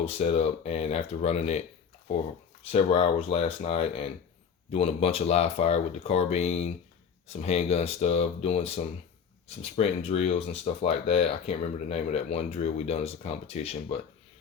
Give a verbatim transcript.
setup, and after running it for several hours last night and doing a bunch of live fire with the carbine, some handgun stuff, doing some some sprinting drills and stuff like that. I can't remember the name of that one drill we done as a competition, but